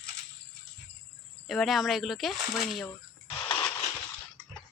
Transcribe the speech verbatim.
এবারে আমরা এগুলোকে বয়ে নিয়ে যাব।